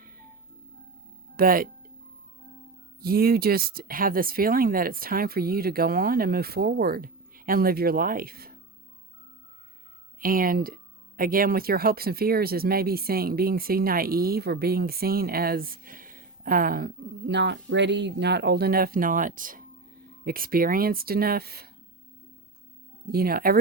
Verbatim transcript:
But you just have this feeling that it's time for you to go on and move forward and live your life. And again, with your hopes and fears is maybe seeing, being seen naive, or being seen as uh, not ready, not old enough, not experienced enough. You know, every